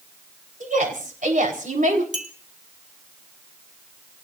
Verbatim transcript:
Yes, yes, you may